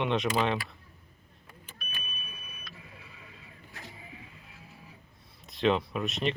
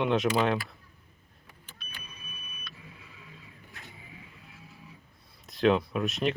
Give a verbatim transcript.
нажимаємо. Все, ручник